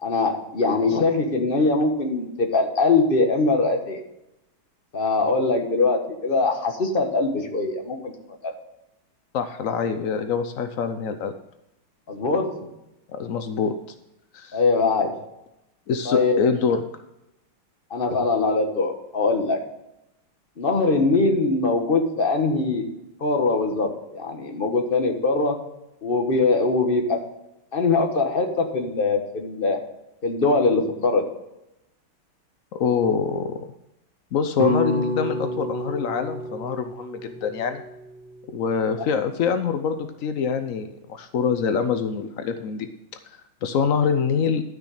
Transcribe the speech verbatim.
انا يعني شاكك ان هي ممكن تبقى القلب يا اما الرئتين. فاقول لك دلوقتي كده حاسسها القلب شويه، ممكن تكون القلب. صح، لعيب، هي الإجابة الصحيحة فعلا هي القلب. مظبوط. مظبوط. ايوه عايش. الس... طيب ايه دورك؟ انا فعلا على الدور. اقول لك نهر النيل موجود في انهي قاره بالظبط؟ يعني موجود في انهي قاره، وبي... وبيبقى في انهي اكتر حته في ال... في ال... في الدول اللي في القاره دي؟ اوه بص، هو نهر النيل ده من أطول أنهار العالم، فنهر مهم جدا يعني. وفي في أنهر برضو كتير يعني مشهورة زي الأمازون والحاجات من دي، بس هو نهر النيل